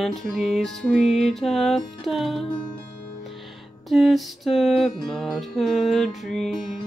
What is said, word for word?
Gently, sweet after, disturb not her dream.